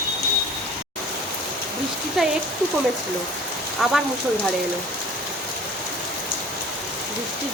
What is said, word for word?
বৃষ্টিটা একটু কমেছিল, আবার মুষলধারে এলো বৃষ্টি।